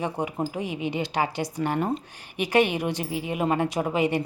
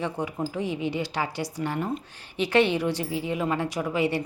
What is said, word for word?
కోరుకుంటూ ఈ video start చేస్తున్నాను. ఇక ఈరోజు వీడియోలో మనం చూడబోయేది